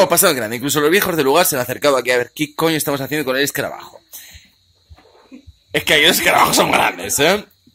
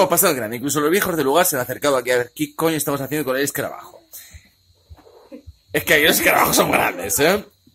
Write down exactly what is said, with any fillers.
Hemos pasado en grande. Incluso los viejos del lugar se han acercado aquí a ver qué coño estamos haciendo con el escarabajo. Es que ahí los escarabajos son grandes, ¿eh?